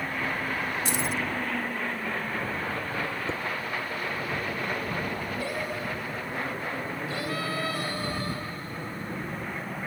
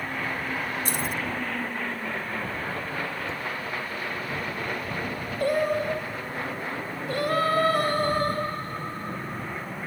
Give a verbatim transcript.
(no speech)